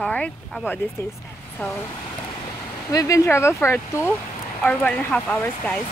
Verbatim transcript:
hard about these things. So we've been traveling for two or one and a half hours, guys.